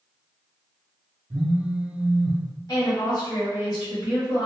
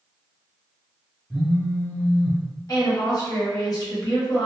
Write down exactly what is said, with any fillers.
Mm. And in Austria, raised her beautiful